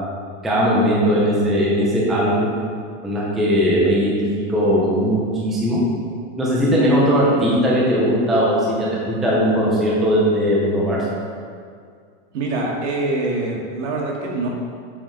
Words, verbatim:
cada momento en ese, en ese álbum con las que me identifico muchísimo. No sé si tenés otro artista que te gusta o si ya te fuiste a algún concierto de, de Bruno Mars. Mira, eh, la verdad que no.